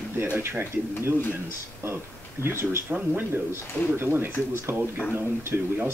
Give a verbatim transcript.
that attracted millions of users from Windows over to Linux. It was called GNOME two. We also